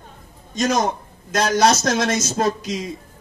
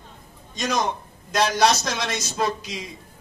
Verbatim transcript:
you know, that last time when I spoke, ki,